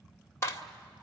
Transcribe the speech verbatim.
(no speech)